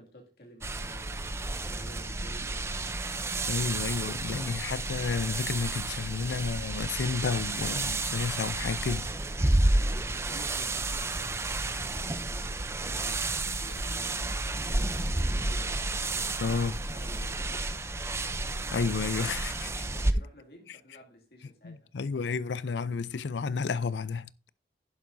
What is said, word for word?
بتقعد تتكلم ايوه ايوه يعني حتى انا فاكر ان كانت شغالة سيمبا وفراخ او حاجة كده. اه ايوه ايوه رحنا فين؟ رحنا نلعب بلاي ستيشن ساعتها. ايوه ايوه رحنا لعبنا بلاي ستيشن وقعدنا على القهوة بعدها.